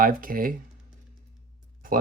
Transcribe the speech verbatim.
five K